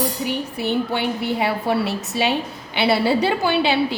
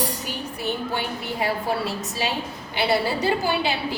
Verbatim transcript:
three, same point we have for next line, and another point I am taking